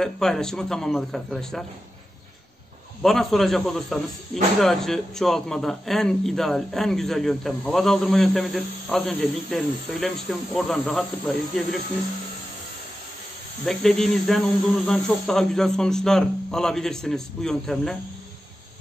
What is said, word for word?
Paylaşımı tamamladık arkadaşlar. Bana soracak olursanız incir ağacı çoğaltmada en ideal, en güzel yöntem hava daldırma yöntemidir. Az önce linklerini söylemiştim. Oradan rahatlıkla izleyebilirsiniz. Beklediğinizden, umduğunuzdan çok daha güzel sonuçlar alabilirsiniz bu yöntemle.